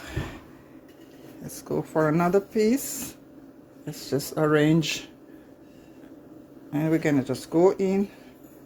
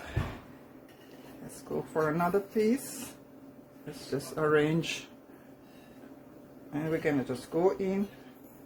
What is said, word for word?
Let's go for another piece. Let's just arrange, and we're gonna just go in